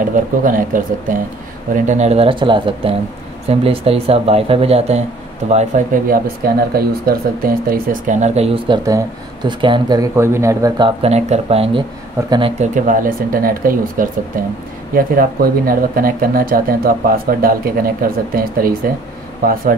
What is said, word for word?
Network को connect कर सकते हैं और इंटरनेट वगैरह चला सकते हैं। सिंपली इस तरीके से आप वाईफाई पे जाते हैं तो वाईफाई पे भी आप स्कैनर का यूज़ कर सकते हैं। इस तरीके से स्कैनर का यूज़ करते हैं तो स्कैन करके कोई भी नेटवर्क आप कनेक्ट कर पाएंगे और कनेक्ट करके वायरलेस इंटरनेट का यूज़ कर सकते हैं। या फिर आप कोई भी नेटवर्क कनेक्ट करना चाहते हैं तो आप पासवर्ड डाल के कनेक्ट कर सकते हैं। इस तरीके से पासवर्ड